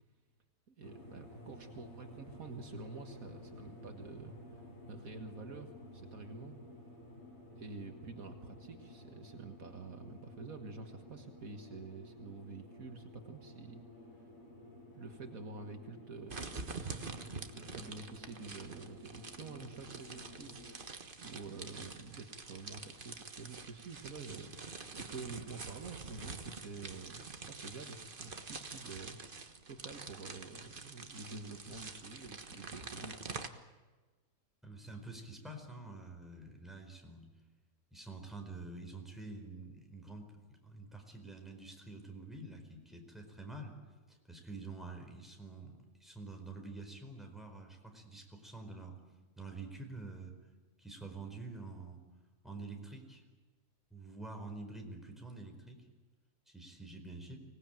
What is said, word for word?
Et bah, encore je pourrais comprendre, mais selon moi, ça n'a même pas de réelle valeur, cet argument. Et puis dans la pratique, c'est même pas, même pas faisable. Les gens ne savent pas se payer ces, ces nouveaux véhicules. C'est pas comme si le fait d'avoir un véhicule te, te bénéficier d'une déduction à l'achat de ces véhicules, ou euh, d'être moins taxé fiscaliste aussi. C'est là, économiquement parlant, je trouve que c'est pas faisable. C'est un suicide total pour euh, le développement du pays et l'activité économique. C'est un peu ce qui se passe, hein. Euh, là ils sont, ils sont en train de, ils ont tué une, une grande, une partie de l'industrie automobile là qui, qui est très très mal parce qu'ils ont, ils sont, ils sont dans, dans l'obligation d'avoir, je crois que c'est dix pour cent de leur, dans leur véhicule euh, qui soit vendu en, en électrique ou voire en hybride, mais plutôt en électrique, si, si j'ai bien fait.